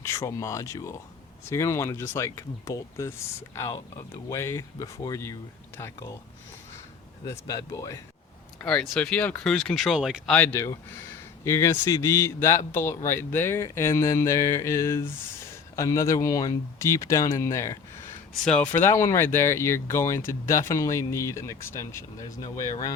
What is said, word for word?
control module. So you're gonna want to just like bolt this out of the way before you tackle this bad boy. Alright, so if you have cruise control like I do, you're gonna see the that bolt right there, and then there is another one deep down in there. So for that one right there, you're going to definitely need an extension. There's no way around